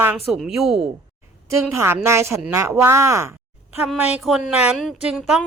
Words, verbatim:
กำลังสุมอยู่จึงถามนายฉันนะว่าทำไมคนนั้นจึงต้อง